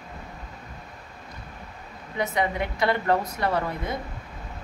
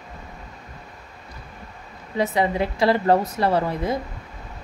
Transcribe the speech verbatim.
Plus அந்த red colour ப்ளவுஸில் வரும் இது.